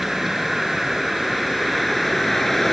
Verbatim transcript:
(no speech)